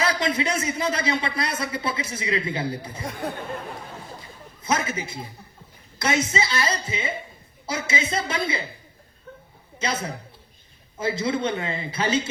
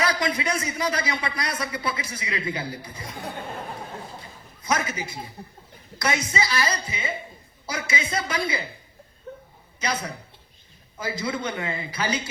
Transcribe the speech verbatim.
Confidence इतना था कि हम पटनायक सर के पॉकेट से सिगरेट निकाल लेते थे। फर्क देखिए, कैसे आए थे और कैसे बन गए। क्या सर? और झूठ बोल रहे हैं खाली